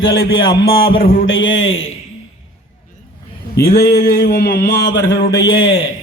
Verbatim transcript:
தலைவி அம்மா அவர்களுடைய இதய தெய்வம் அம்மா அவர்களுடைய